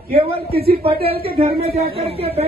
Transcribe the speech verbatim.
केवल किसी पटेल के घर में जाकर के